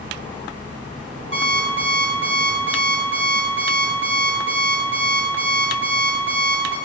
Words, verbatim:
(no speech)